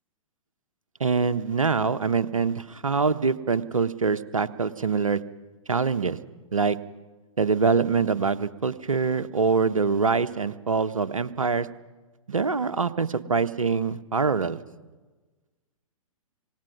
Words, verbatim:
And now, I mean, and how different cultures tackle similar challenges, like the development of agriculture or the rise and falls of empires, there are often surprising parallels.